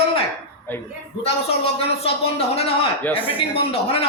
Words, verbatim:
দুটা বছৰ লকডাউনত চব বন্ধ হনে নহয়, এভৰিথিং বন্ধ হনে নহয়।